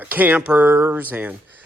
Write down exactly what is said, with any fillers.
campers and